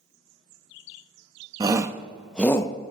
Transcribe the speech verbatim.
(no speech)